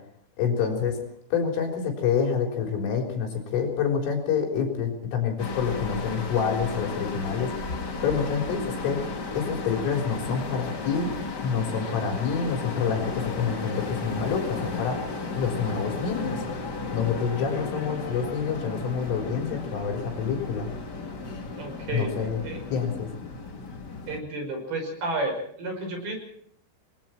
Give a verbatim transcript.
Entonces, pues mucha gente se queja de que el remake, no sé qué, pero mucha gente, y, pues, y también pues por lo que no son iguales a los originales, pero mucha gente dice es que estas películas no son para ti, no son para mí, no son para la gente que está con el mundo que es muy maluco, son para los nuevos niños. Nosotros ya no somos los niños, ya no somos la audiencia que va a ver esa película. Ok, No sé, eh, piensas. entiendo. Pues a ver, lo que yo pienso.